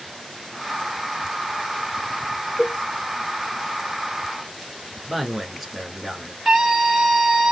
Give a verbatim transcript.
Bagno Ensper, Milano.